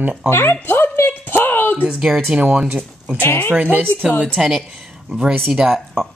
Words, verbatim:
On and Pug McPug! This is Garatina one transferring this to Lieutenant Bracy.